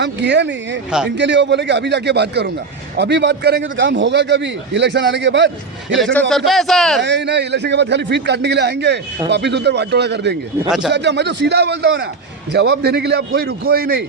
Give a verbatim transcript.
काम किए नहीं हाँ। इनके लिए वो बोले कि अभी जाके बात करूंगा, अभी बात करेंगे तो काम होगा कभी? इलेक्शन आने के बाद? इलेक्शन सर पे सर नहीं नहीं इलेक्शन के बाद खाली फीत काटने के लिए आएंगे, वापिस उधर वाटोड़ा कर देंगे। अच्छा मैं तो सीधा बोलता हूँ ना, जवाब देने के लिए आप कोई रुको ही नहीं।